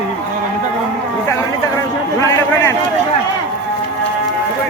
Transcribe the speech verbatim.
Bisa, bisa keren. Bukan ada keren.